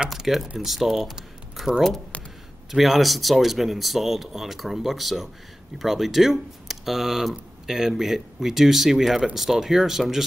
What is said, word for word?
apt-get install curl. To be honest, it's always been installed on a Chromebook, so you probably do. Um, and we we do see we have it installed here, so I'm just